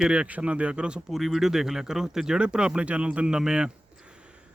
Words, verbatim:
ਕੇ reaction ਨਾ ਦਿਆ ਕਰੋ। ਸੋ ਪੂਰੀ ਵੀਡੀਓ ਦੇਖ ਲਿਆ ਕਰੋ। ਤੇ ਜਿਹੜੇ ਭਰਾ ਆਪਣੇ ਚੈਨਲ ਤੇ ਨਵੇਂ ਆ